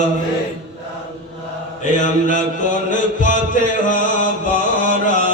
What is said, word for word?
আমরা কোন পথে হব